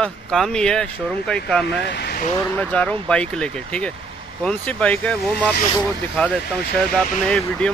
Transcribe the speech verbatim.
काम ही है, शोरूम का ही काम है। और मैं जा रहा हूँ बाइक लेके, ठीक है। कौन सी बाइक है वो मैं आप लोगों को दिखा देता हूँ, शायद आपने वीडियो